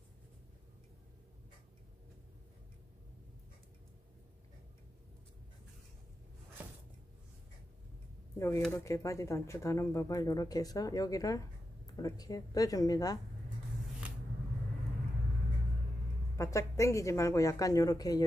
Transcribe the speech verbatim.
여기 이렇게 바지 단추 다는 법을 이렇게 해서 여기를 이렇게 떠줍니다. 바짝 당기지 말고 약간 이렇게